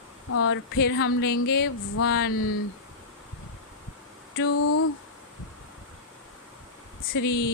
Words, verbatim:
और फिर हम लेंगे वन टू थ्री